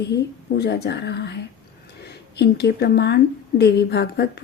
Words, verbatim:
ही पूजा जा रहा है। इनके प्रमाण देवी भागवत